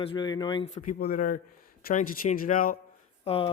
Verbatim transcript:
It's really annoying for people that are trying to change it out. Uh,